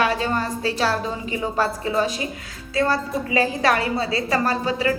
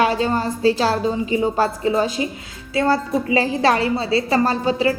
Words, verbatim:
जेव्हा असते चार दोन किलो पाच किलो अशी, तेव्हा कुठल्याही डाळीमध्ये तमालपत्र